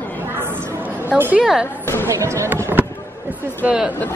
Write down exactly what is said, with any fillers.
L D S. This is the, the